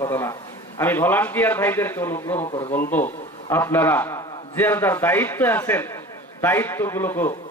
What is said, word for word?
আমি ভলান্টিয়ার ভাইদেরকে অনুগ্রহ করে বলবো, আপনারা যে যার দায়িত্ব আছেন দায়িত্বগুলোকে